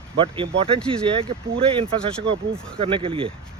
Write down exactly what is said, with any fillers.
but important चीज़ ये है कि पूरे इंफ्रास्ट्रक्चर को अप्रूव करने के लिए